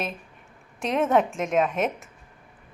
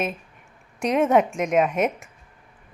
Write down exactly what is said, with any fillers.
तीळ घातलेले आहेत.